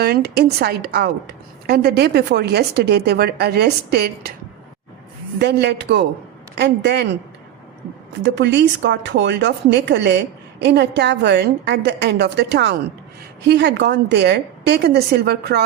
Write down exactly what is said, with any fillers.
turned inside out. And the day before yesterday, they were arrested, then let go. And then the police got hold of Nikolai in a tavern at the end of the town. He had gone there, taken the silver cross